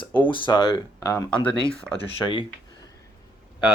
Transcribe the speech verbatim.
Also, um, underneath, I'll just show you.